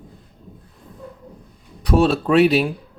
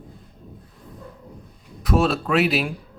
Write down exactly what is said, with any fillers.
Pull the grading